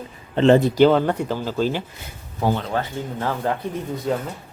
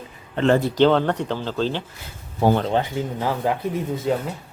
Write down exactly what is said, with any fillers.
એટલે હજી કહેવાનું નથી તમને કોઈને. તો અમારા વાસળીનું નામ રાખી દીધું છે અમે.